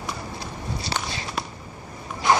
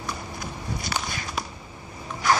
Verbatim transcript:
(no speech)